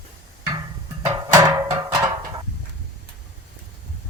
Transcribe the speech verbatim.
(no speech)